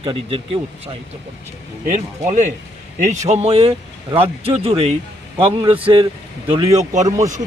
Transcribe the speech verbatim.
কারীদেরকে উৎসাহিত করছে। এর ফলে এই সময়ে রাজ্য জুড়েই কংগ্রেসের দলীয় কর্মসূচি